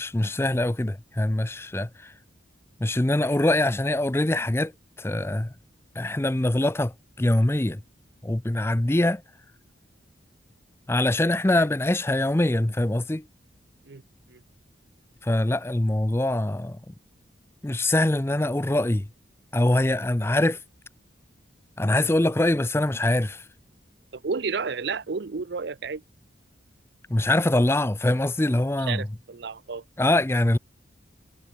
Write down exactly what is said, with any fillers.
مش مش سهله قوي كده يعني، مش مش ان انا اقول رايي عشان هي اوريدي حاجات آه، احنا بنغلطها يوميا وبنعديها علشان احنا بنعيشها يوميا، فاهم قصدي؟ مم. مم. فلا الموضوع مش سهل ان انا اقول رايي، او هي انا عارف، انا عايز اقول لك رايي بس انا مش عارف، طب قول لي رايك، لا قول قول رايك عادي. مش عارف اطلعه، فاهم قصدي اللي مش هو. عارف تطلعه اه. اه يعني